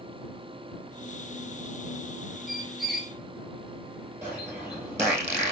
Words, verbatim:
(no speech)